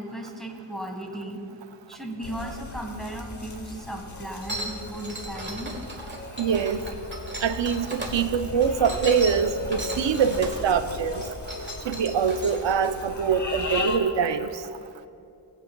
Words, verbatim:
help us check quality. Should we also compare a few suppliers before deciding? Yes, at least three to four suppliers to see the best options. Should we also ask about the delivery times?